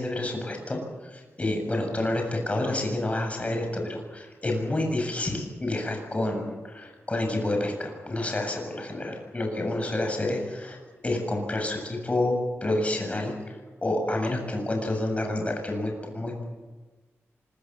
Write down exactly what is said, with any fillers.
de presupuesto. Y bueno, tú no eres pescador, así que no vas a saber esto, pero es muy difícil viajar con, con equipo de pesca. No se hace por lo general. Lo que uno suele hacer es, es comprar su equipo provisional o a menos que encuentres donde arrendar, que es muy, muy